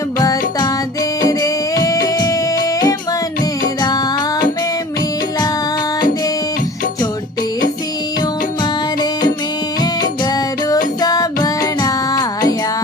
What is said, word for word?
बता दे रे मन राम मिला दे। छोटी सी उम्र में घर सा बनाया